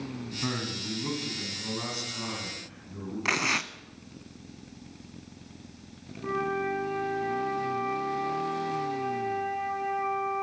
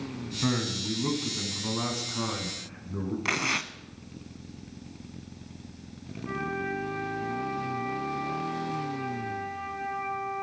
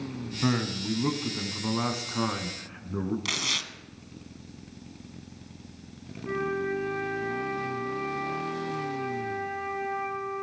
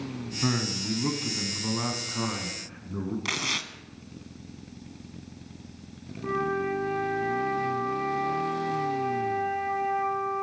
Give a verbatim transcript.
Burn, we looked at them for the last time. The